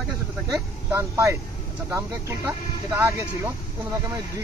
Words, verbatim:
থাকে সেটা থেকে ডান পায়ে। আচ্ছা, ডাম ব্রেক কোনটা? যেটা আগে ছিল কোনো রকমের